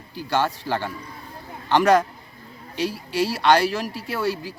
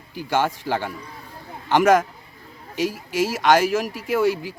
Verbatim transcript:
একটি গাছ লাগানো। আমরা এই এই আয়োজনটিকে ওই